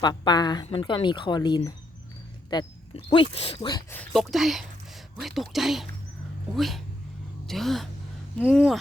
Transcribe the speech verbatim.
ปลาปลามันก็มีคลอรีนแต่อุ้ยตกใจอุ้ยตกใจอุ้ยเจองู